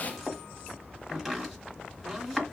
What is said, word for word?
(no speech)